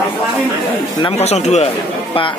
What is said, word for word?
enam nol dua Pak